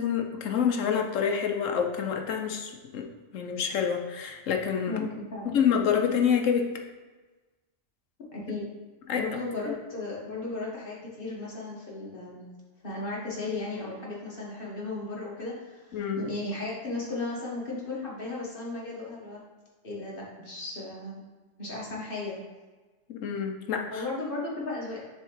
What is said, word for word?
إمم، كان هو مش عاملها بطريقة حلوة أو كان وقتها مش م يعني مش حلوة، لكن ممكن فعلًا. ممكن أمّا تجرّبي تاني يعجبِك. أكيد. برضه جرّبت برضه جرّبت حاجات كتير مثلًا في ال في أنواع التسالي يعني أو الحاجات مثلًا اللي إحنا بنجيبها من برّه وكده، م إمم. يعني حاجات الناس كلّها مثلًا ممكن تكون حاباها، بس أنا أمّا آجي أدوقها اللي هو إيه ده؟ لأ، مش مش أحسن حاجة. إمم، لأ. هو برضه برضه بتبقى أذواق.